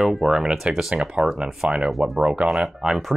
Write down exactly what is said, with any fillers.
where I'm going to take this thing apart and then find out what broke on it. I'm pretty